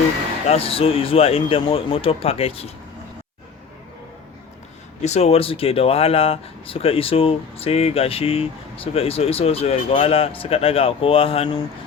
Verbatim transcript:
za su so zuwa inda motor park yake. Isowarsu ke da wahala, suka iso sai gashi suka iso iso su da wahala suka ɗaga kowa hannu.